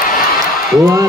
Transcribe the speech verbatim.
Luar